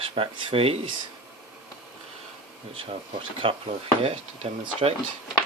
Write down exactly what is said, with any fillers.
flashback threes, which I've got a couple of here to demonstrate.